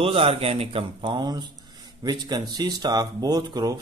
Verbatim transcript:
those organic compounds which consist of both groups